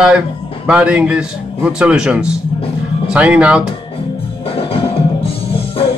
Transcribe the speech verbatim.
Bad English, good solutions. Signing out.